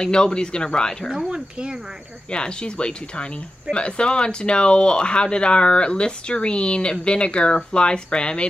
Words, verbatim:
Like, nobody's gonna ride her. No one can ride her. Yeah, she's way too tiny. Someone wanted to know, how did our Listerine vinegar fly spray? I made